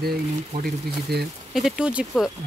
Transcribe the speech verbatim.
ಇದು forty rupees ಇದೆ. ಇದು ಟೂ ಜಿಪ್